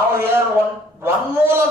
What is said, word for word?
Now here one one more